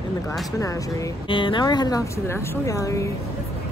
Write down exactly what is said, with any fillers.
in the Glass Menagerie. And now we're headed off to the National Gallery